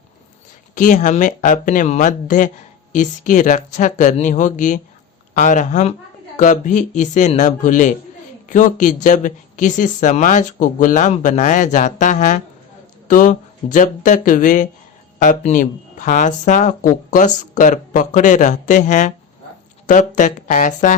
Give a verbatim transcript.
कि हमें अपने मध्य इसकी रक्षा करनी होगी और हम कभी इसे न भूलें, क्योंकि जब किसी समाज को गुलाम बनाया जाता है तो जब तक वे अपनी भाषा को कस कर पकड़े रहते हैं तब तक ऐसा